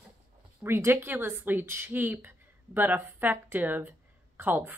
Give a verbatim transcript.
ridiculously cheap but effective called